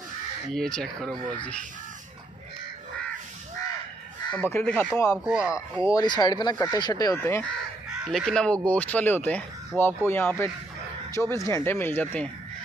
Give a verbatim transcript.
ये चेक करो बॉस जी, मैं बकरे दिखाता हूँ आपको। वो वाली साइड पे ना कटे शटे होते हैं, लेकिन ना वो गोश्त वाले होते हैं, वो आपको यहाँ पे चौबीस घंटे मिल जाते हैं।